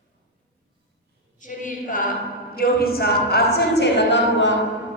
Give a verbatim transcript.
शरीर का जो हिस्सा आसन से लगा हुआ